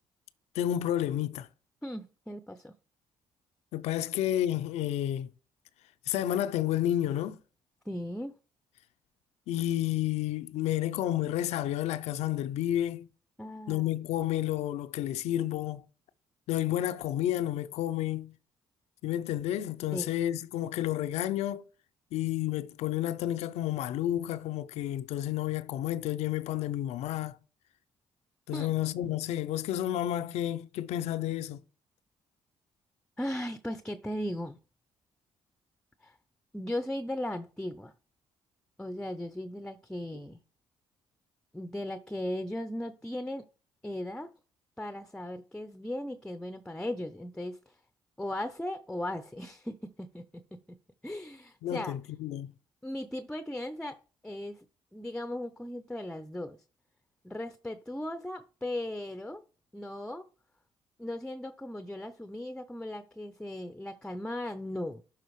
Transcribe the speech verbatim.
tengo un problemita. Hmm, ¿qué le pasó? Lo que pasa es que eh, esta semana tengo el niño, ¿no? Sí. Y me viene como muy resabiado de la casa donde él vive. No Ah, me come lo, lo que le sirvo. Le doy buena comida, no me come. ¿Sí me entendés? sí. Entonces, como que lo regaño y me pone una tónica como maluca, como que entonces no voy a comer, entonces lléveme para donde mi mamá. Entonces, Hmm. no sé, no sé. Vos que sos mamá, ¿qué, qué pensás de eso? Ay, pues, ¿qué te digo? Yo soy de la antigua. O sea, yo soy de la que, de la que ellos no tienen edad para saber qué es bien y qué es bueno para ellos. Entonces, o hace o hace. O No, te sea, entiendo. mi tipo de crianza es, digamos, un conjunto de las dos. Respetuosa, pero no, no siendo como yo la sumisa, como la que se, la calmada, no.